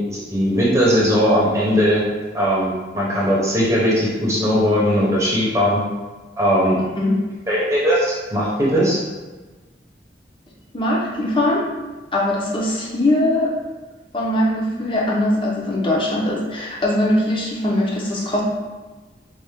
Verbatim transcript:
die Wintersaison am Ende. Ähm, man kann dort sicher richtig gut snowboarden oder Skifahren. Ähm, mhm. Gefällt dir das? Macht ihr das? Ich mag Skifahren, aber das ist hier von meinem Gefühl her anders, als es in Deutschland ist. Also wenn du hier Skifahren möchtest, das kostet